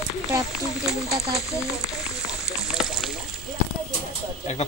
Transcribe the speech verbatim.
crafting টেবিলটা কাটি একটা